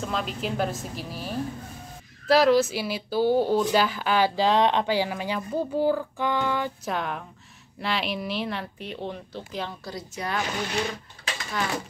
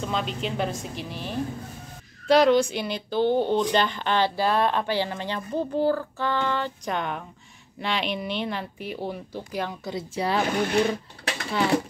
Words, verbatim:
Cuma bikin baru segini. Terus ini tuh udah ada apa ya namanya, bubur kacang. Nah ini nanti untuk yang kerja bubur kacang